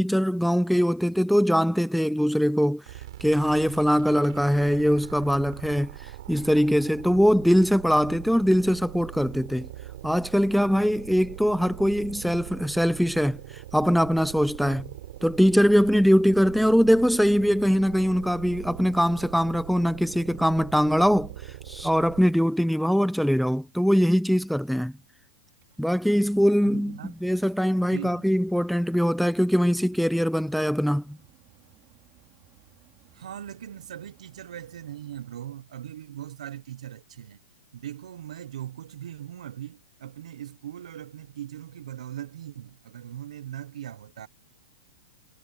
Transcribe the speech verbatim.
Teacher गांव के ही होते थे तो जानते थे एक दूसरे को कि हाँ ये फलां का लड़का है, ये उसका बालक है। इस तरीके से तो वो दिल से पढ़ाते थे और दिल से सपोर्ट करते थे। आजकल क्या भाई, एक तो हर कोई सेल्फ सेल्फिश है, अपना अपना सोचता है। तो टीचर भी अपनी ड्यूटी करते हैं और वो देखो सही भी है कहीं ना कहीं, उनका भी अपने काम से काम रखो, ना किसी के काम में टांग अड़ाओ, और अपनी ड्यूटी निभाओ और चले जाओ। तो वो यही चीज करते हैं। बाकी स्कूल जैसा टाइम भाई काफी इम्पोर्टेंट भी होता है, क्योंकि वहीं से कैरियर बनता है अपना। हाँ, लेकिन सभी टीचर वैसे नहीं हैं ब्रो। अभी भी बहुत सारे टीचर अच्छे हैं। देखो, मैं जो कुछ भी हूँ अभी, अपने स्कूल और अपने टीचरों की बदौलत ही हूँ। अगर उन्होंने ना किया होता